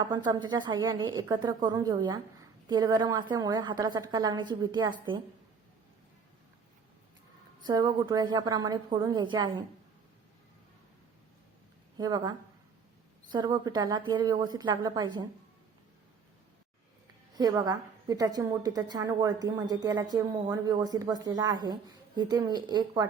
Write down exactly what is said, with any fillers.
आपण चमच्याच्या साहाय्याने एकत्र करून घेऊया। तेल गरम असल्यामुळे हाताला चटका लागण्याची भीती असते। सर्व गुठळ्या याप्रमाणे फोडून घ्यायचे आहे। हे बघा, सर्व पिठाला तेल व्यवस्थित लागलं पाहिजे। हे बघा, पिठाची मूठ इथं छान वळती म्हणजे तेलाचे मोहन व्यवस्थित बसलेला आहे। इथे मी एक वाटी